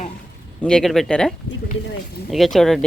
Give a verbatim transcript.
ఇంకా ఇక్కడ పెట్టారా? ఇక చూడండి